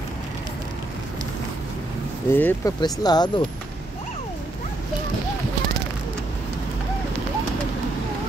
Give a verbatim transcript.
Epa, pra esse lado.